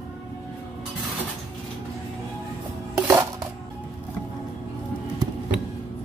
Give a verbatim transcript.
(no speech)